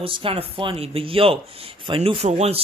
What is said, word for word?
was kind of funny, but yo, if I knew for one